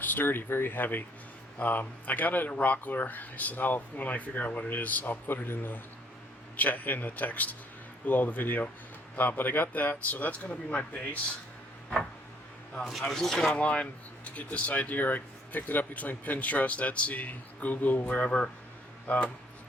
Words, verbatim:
sturdy, very heavy. Um, I got it at Rockler. I said, I'll when I figure out what it is, I'll put it in the chat in the text below the video. Uh, but I got that, so that's going to be my base. Um, I was looking online to get this idea. I picked it up between Pinterest, Etsy, Google, wherever. Um,